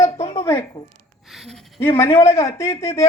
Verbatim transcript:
ತುಂಬಬೇಕು. ಈ ಮನೆಯೊಳಗೆ ಅತಿಥಿ